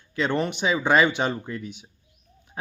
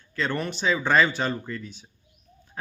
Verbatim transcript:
કે wrong side drive ચાલુ કરી છે.